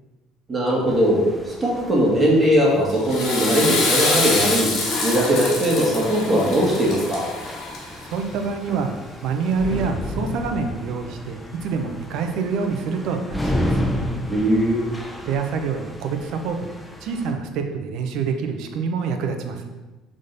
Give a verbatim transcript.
なるほど。スタッフの年齢やパソコンの慣れに差がある場合、苦手な人へのサポートはどうしていますか？そういった場合には、マニュアルや操作画面を用意して、いつでも見返せるようにするといいです。ペア作業や個別サポート、小さなステップで練習できる仕組みも役立ちます。